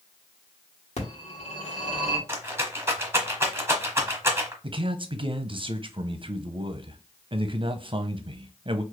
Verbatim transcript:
The cats began to search for me through the wood, and they could not find me. And